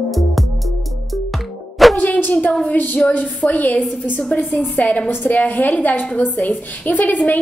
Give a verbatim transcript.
Gente, então o vídeo de hoje foi esse, fui super sincera, mostrei a realidade pra vocês. Infelizmente